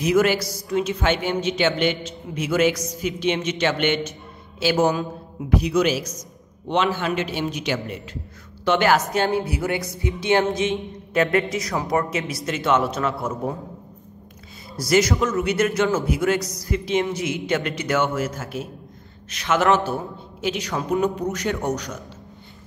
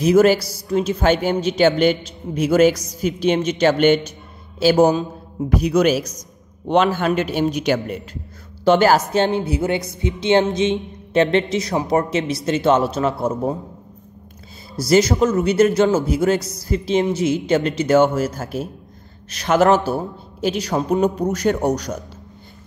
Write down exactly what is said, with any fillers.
Vigorex twenty five MG tablet, Vigorex fifty MG tablet এবং Vigorex one hundred MG tablet. তবে আজকে আমি Vigorex fifty MG ট্যাবলেটটি সম্পর্কে বিস্তারিত আলোচনা করব। যে সকল রোগীদের জন্য ভিগোরেক্স ফিফটি এমজি ট্যাবলেটটি দেওয়া হয়ে থাকে, সাধারণত এটি সম্পূর্ণ পুরুষের ঔষধ।